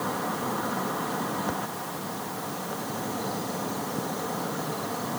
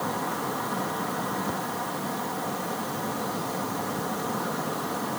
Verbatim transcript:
(no speech)